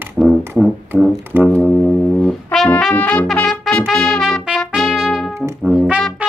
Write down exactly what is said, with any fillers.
(no speech)